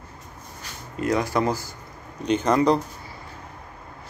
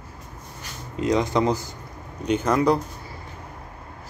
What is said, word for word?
y ya la estamos lijando.